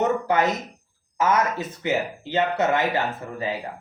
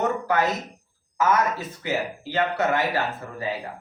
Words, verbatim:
Four pi are square, ये आपका right answer हो जाएगा।